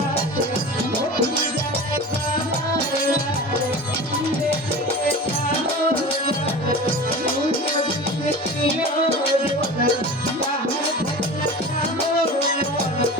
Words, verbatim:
(no speech)